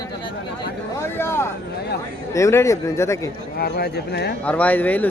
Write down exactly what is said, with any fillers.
ఏం రేట్ చెప్పిన జతకి? అరవై ఐదు చెప్పినాయా? అరవై ఐదు వేలు